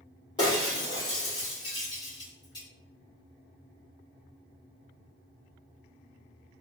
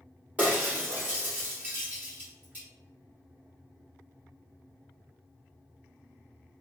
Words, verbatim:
(no speech)